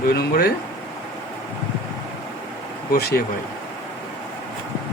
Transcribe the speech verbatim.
দুই নম্বরে বসিয়ে পাই।